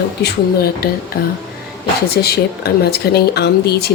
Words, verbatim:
কি সুন্দর একটা এসেছে শেপ। আমি মাঝখানে আম দিয়েছি